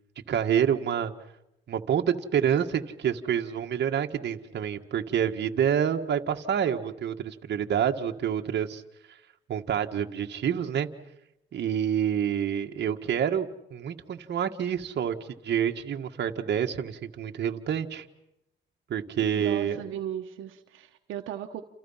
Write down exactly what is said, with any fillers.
de carreira, uma, uma ponta de esperança de que as coisas vão melhorar aqui dentro também, porque a vida vai passar, eu vou ter outras prioridades, vou ter outras vontades e objetivos, né? E eu quero muito continuar aqui, só que diante de uma oferta dessa eu me sinto muito relutante, porque Nossa, Vinícius, eu tava com